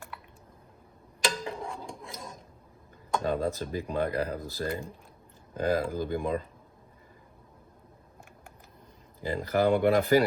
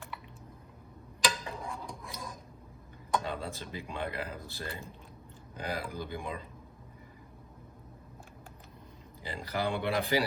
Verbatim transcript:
Now that's a big mug, I have to say. Uh, a little bit more. And how am I gonna finish?